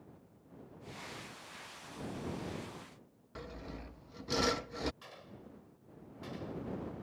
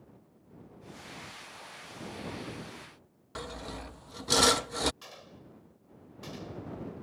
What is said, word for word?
(no speech)